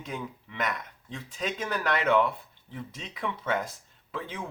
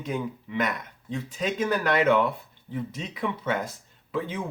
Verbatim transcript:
thinking math. You've taken the night off, you decompress, but you